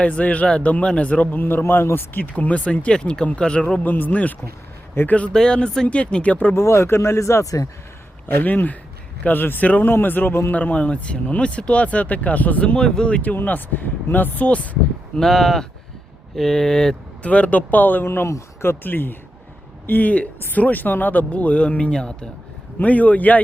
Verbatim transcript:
Заїжджає до мене, зробимо нормальну скидку, ми сантехнікам, каже, робимо знижку. Я кажу, да я не сантехнік, я пробиваю каналізацію. А він каже, все одно ми зробимо нормальну ціну. Ну, ситуація така, що зимою вилетів у нас насос на е, твердопаливному котлі. І срочно треба було його міняти. Ми його, я